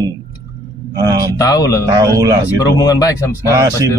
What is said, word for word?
Um, tahu lah, tahu lah gitu. Berhubungan baik sama sekarang. Masih